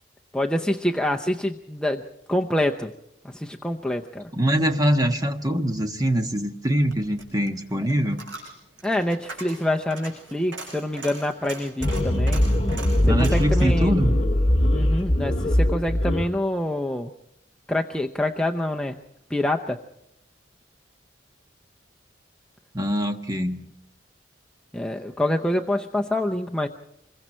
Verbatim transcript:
Pode assistir, assiste da- completo. Assiste completo, cara. Mas é fácil de achar todos, assim, nesses streams que a gente tem disponível? É, Netflix, você vai achar na Netflix, se eu não me engano, na Prime Video também. Você Na consegue Netflix tem também. tudo? Uhum, né, você consegue também no. Craque... Craqueado não, né? Pirata. Ah, ok. É, qualquer coisa eu posso te passar o link, mas